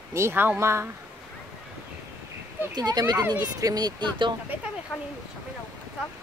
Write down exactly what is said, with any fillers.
Ni hao ma. Hindi kami din discriminate dito.